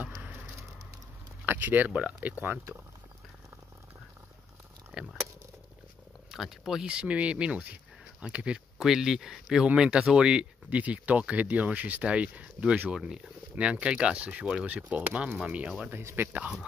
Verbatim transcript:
Aciderbola. E quanto? Eh ma anzi pochissimi minuti, anche per quelli, per i commentatori di TikTok che dicono ci stai due giorni, neanche al gas ci vuole così poco. Mamma mia, guarda che spettacolo.